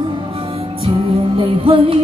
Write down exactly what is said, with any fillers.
情人離去。